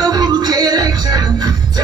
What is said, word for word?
చేరే క్షణం